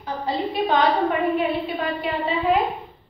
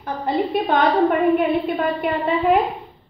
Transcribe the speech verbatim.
अब अलिफ के बाद हम पढ़ेंगे, अलिफ के बाद क्या आता है,